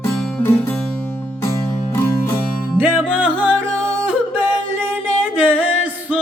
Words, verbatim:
Ne baharı